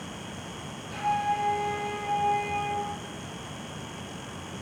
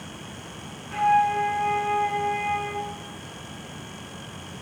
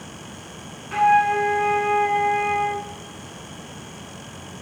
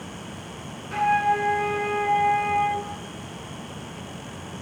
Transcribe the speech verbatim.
(no speech)